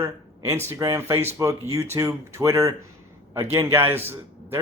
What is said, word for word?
Instagram, Facebook, YouTube, Twitter. Again, guys,